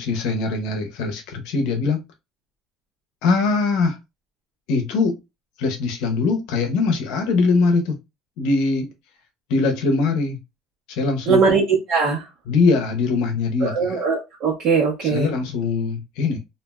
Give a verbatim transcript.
saya nyari-nyari file skripsi, dia bilang, "Ah, itu flash disk yang dulu kayaknya masih ada di lemari tuh, di di laci lemari." Saya langsung Lemari dia? dia, di rumahnya dia, Heeh Kak. heeh. Oke oke. Saya langsung ini